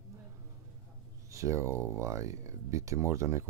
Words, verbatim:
će ovaj, biti možda neko